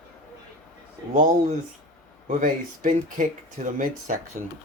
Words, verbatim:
Rollins with a spin kick to the midsection.